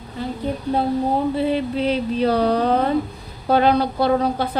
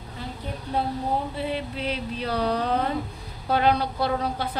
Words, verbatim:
Ang cute naman, baby, yan. Parang nagkaroon ng kasama.